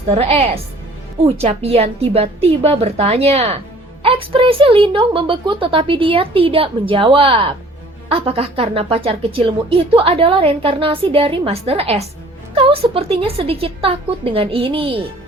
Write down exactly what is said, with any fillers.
Mister S. Ucap Yan tiba-tiba bertanya. Ekspresi Lindong membeku tetapi dia tidak menjawab. Apakah karena pacar kecilmu itu adalah reinkarnasi dari Mister S? Kau sepertinya sedikit takut dengan ini.